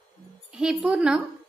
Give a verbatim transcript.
हे पूर्ण